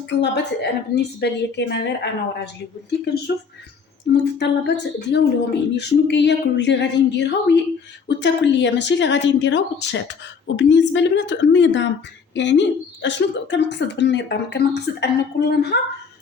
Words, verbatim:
المتطلبات انا بالنسبه لي كاينه غير انا وراجلي ولدي كنشوف المتطلبات ديالهم، يعني شنو كياكلوا اللي غادي نديرها وتاكل ليا، ماشي اللي غادي نديرها وتشات. وبالنسبه للبنات النظام، يعني شنو كنقصد بالنظام؟ كنقصد ان كل نهار